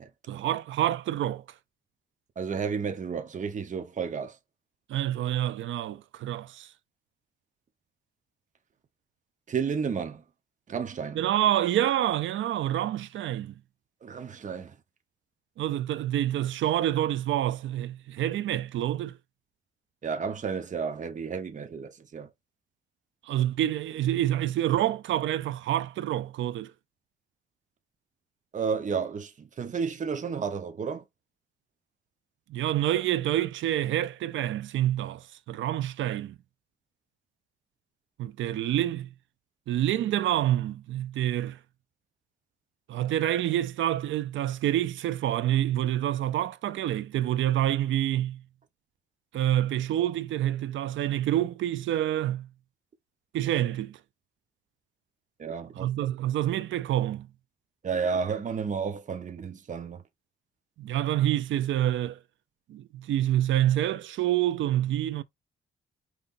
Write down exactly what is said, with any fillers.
Hart, harter Rock. Also Heavy Metal Rock, so richtig so Vollgas. Einfach, ja, genau, krass. Till Lindemann, Rammstein. Genau, ja, genau, Rammstein. Rammstein. Oder das Genre dort ist was? Heavy Metal, oder? Ja, Rammstein ist ja Heavy, Heavy Metal, das ist ja. Also ist, ist Rock, aber einfach harter Rock, oder? Äh, ja, ich finde ich find das schon harter Rock, oder? Ja, neue deutsche Härtebands sind das. Rammstein. Und der Lin Lindemann, der hat er eigentlich jetzt da das Gerichtsverfahren, wurde das ad acta gelegt? Der wurde ja da irgendwie äh, beschuldigt, er hätte da seine Gruppis äh, geschändet. Ja. Hast du das, hast das mitbekommen? Ja, ja, hört man immer oft von den Künstlern. Ne? Ja, dann hieß es, äh, diese sein Selbstschuld und hin und